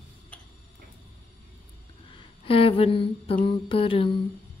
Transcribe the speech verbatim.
Heaven, pum, pum,